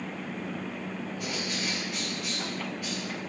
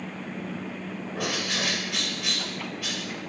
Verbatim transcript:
(no speech)